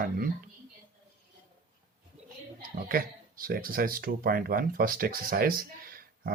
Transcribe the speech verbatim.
one. Okay, so exercise two point one, first exercise.